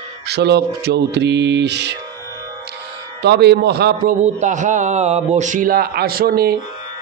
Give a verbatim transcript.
শ্লোক চৌত্রিশ। তবে মহাপ্রভু তাহা বসিলা আসনে